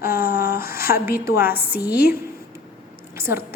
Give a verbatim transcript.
uh, habituasi serta